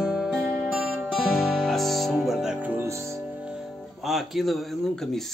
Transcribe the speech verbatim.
A sombra da cruz. Ah, aquilo eu nunca me